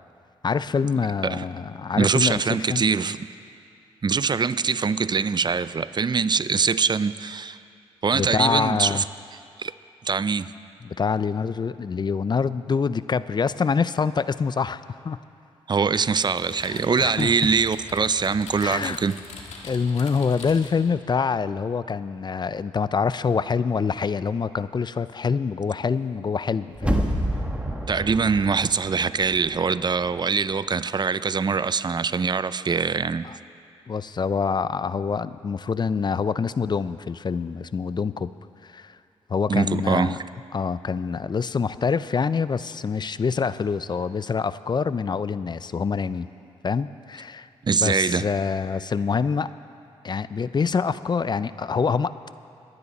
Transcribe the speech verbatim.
عارف فيلم آه، ما عارف فيلم بشوفش افلام انسبشن؟ كتير ما بشوفش افلام كتير، فممكن تلاقيني مش عارف. لا، فيلم انسبشن هو انا تقريبا بتاع شفت. بتاع مين؟ بتاع ليوناردو ليوناردو دي كابريو يا اسطى، انا نفسي انطق اسمه صح. هو اسمه صعب الحقيقة، قول عليه ليه وخلاص يا عم، كله عارفه كده. المهم هو ده الفيلم بتاع اللي هو كان آه، انت ما تعرفش هو حلم ولا حقيقة، اللي هم كانوا كل شوية في حلم جوه حلم جوه حلم، فاهم؟ تقريبا واحد صاحبي حكى لي الحوار ده، وقال لي اللي هو كان اتفرج عليه كذا مرة اصلا عشان يعرف ي- يعني. بص هو هو المفروض ان هو كان اسمه دوم في الفيلم، اسمه دوم كوب. هو ممكن كان اه اه كان لسه محترف يعني، بس مش بيسرق فلوس، هو بيسرق افكار من عقول الناس وهم نايمين، فاهم؟ ازاي بس ده؟ آه، بس المهم يعني بي- بيسرق افكار يعني، هو هم